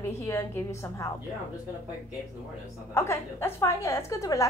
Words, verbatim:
Be here and give you some help. Yeah, I'm just gonna play games in the morning. That's not that okay, that's fine. Yeah, that's good to relax.